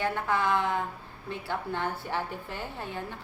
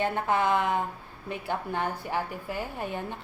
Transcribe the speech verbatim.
Ayan, naka-makeup na si Ate Fe. Ayan, naka